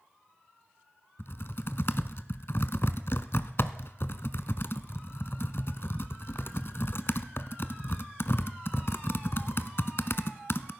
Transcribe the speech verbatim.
(no speech)